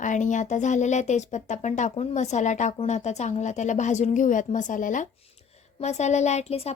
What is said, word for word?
आणि आता झालेला आहे तेजपत्ता पण टाकून मसाला टाकून आता चांगला त्याला भाजून घेऊयात मसाल्याला. मसाल्याला ॲटलीस्ट